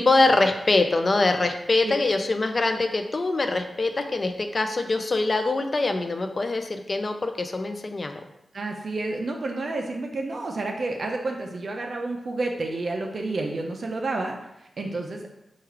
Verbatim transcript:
tipo de respeto, ¿no? De respeta que yo soy más grande que tú, me respetas que en este caso yo soy la adulta y a mí no me puedes decir que no porque eso me enseñaron. Así es. No, pero no era decirme que no, o sea, era que, haz de cuenta, si yo agarraba un juguete y ella lo quería y yo no se lo daba, entonces